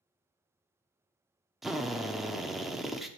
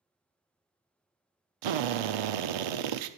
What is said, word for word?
(no speech)